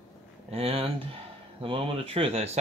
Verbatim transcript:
And the moment of truth. I